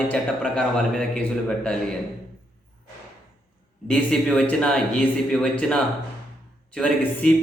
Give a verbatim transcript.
చట్ట ప్రకారం వాళ్ళ మీద కేసులు పెట్టాలి అని. డీసీపీ వచ్చినా, ఏసీపీ వచ్చినా, చివరికి సిపి